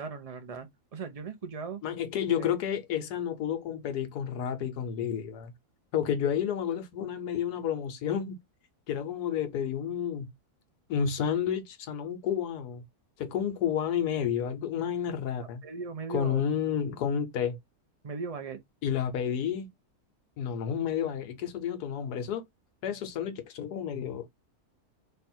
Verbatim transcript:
la verdad. O sea, yo no he escuchado. Man, es que yo creo que esa no pudo competir con Rappi y con Didi, ¿vale? Porque yo ahí lo me acuerdo fue que una vez me dio una promoción que era como de pedir un, un sándwich, o sea, no un cubano, o sea, es como un cubano y medio, algo, una vaina rara, Medio, con medio, un, con un té. medio baguette. Y la pedí, no, no es un medio, es que eso tiene otro nombre, eso, esos sándwiches que son como medio,